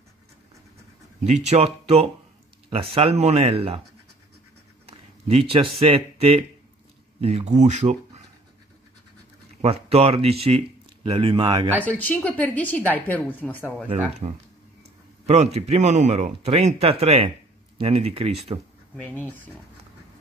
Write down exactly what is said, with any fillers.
diciotto la salmonella, diciassette il guscio, quattordici la lumaga. Adesso il cinque per dieci dai per ultimo stavolta. Per ultimo. Pronti? Primo numero, trentatré gli anni di Cristo. Benissimo.